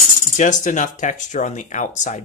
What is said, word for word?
just enough texture on the outside